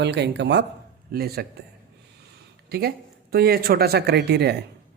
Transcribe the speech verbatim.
का इनकम आप ले सकते हैं। ठीक है, तो ये छोटा सा क्राइटेरिया है।